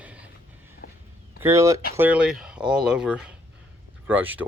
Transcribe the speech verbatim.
Clearly, clearly all over the garage door.